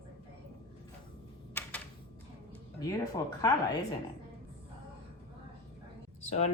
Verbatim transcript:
Beautiful color, isn't it? So